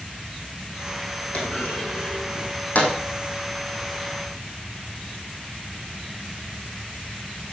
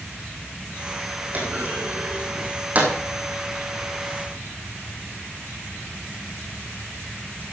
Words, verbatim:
(no speech)